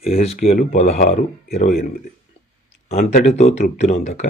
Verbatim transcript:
యెహెజ్కేలు పదహారు ఇరవై ఎనిమిది. అంతటితో తృప్తి నొందక